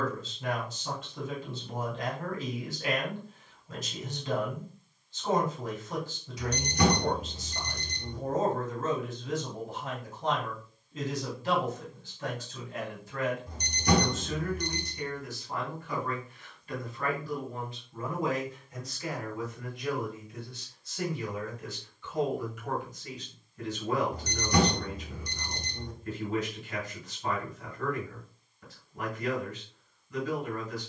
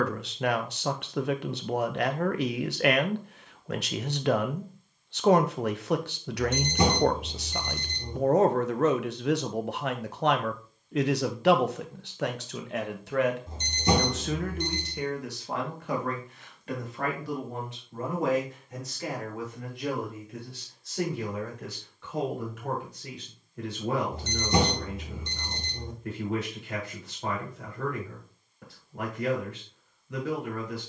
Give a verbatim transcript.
Cerberus now sucks the victim's blood at her ease, and, when she has done, scornfully flicks the drained corpse aside. Moreover, the road is visible behind the climber. It is of double thickness, thanks to an added thread. No sooner do we tear this final covering than the frightened little ones run away and scatter with an agility that is singular at this cold and torpid season. It is well to know this arrangement of the home, if you wish to capture the spider without hurting her. But, like the others, the builder of this